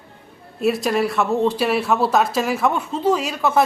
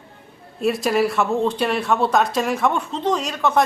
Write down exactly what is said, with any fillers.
এর চ্যানেল খাবো, ওর চ্যানেল খাবো, তার চ্যানেল খাবো, শুধু এর কথা